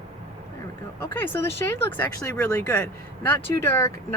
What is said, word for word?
There we go. Okay, so the shade looks actually really good. Not too dark, not